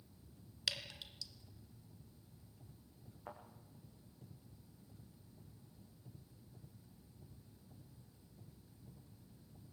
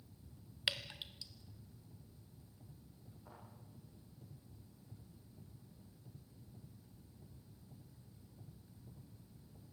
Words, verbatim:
(no speech)